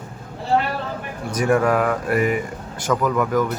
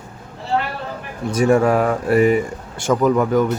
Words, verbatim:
যিনারা সফলভাবে